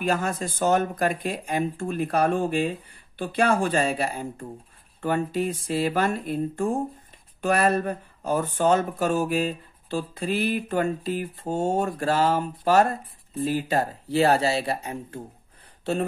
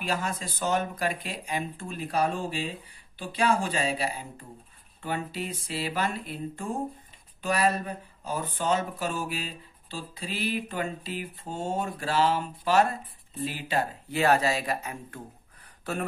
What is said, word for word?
यहाँ से सॉल्व करके एम टू निकालोगे तो क्या हो जाएगा M to twenty seven into twelve और सॉल्व करोगे तो थ्री ट्वेंटी फोर ग्राम पर लीटर ये आ जाएगा एम टू। तो